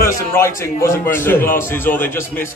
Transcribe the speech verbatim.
The person writing wasn't wearing their glasses, or they just missed